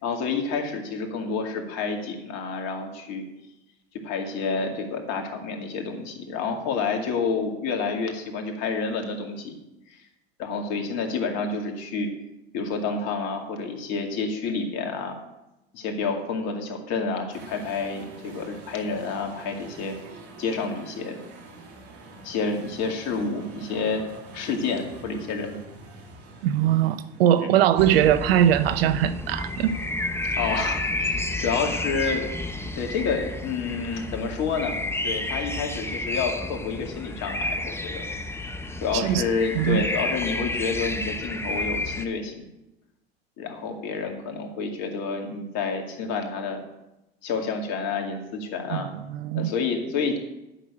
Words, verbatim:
然后所以一开始其实更多是拍景啊，然后去去拍一些这个大场面的一些东西，然后后来就越来越喜欢去拍人文的东西，然后所以现在基本上就是去，比如说downtown啊，或者一些街区里边啊，一些比较风格的小镇啊，去拍拍这个拍人啊，拍这些街上的一些一些一些事物、一些事件或者一些人。哦，我我老是觉得拍人好像很难的。哦，主要是对这个，嗯，怎么说呢？对他一开始其实要克服一个心理障碍，我觉得，主要是对，主要是你会觉得你的镜头有侵略性，然后别人可能会觉得你在侵犯他的肖像权啊、隐私权啊，所以所以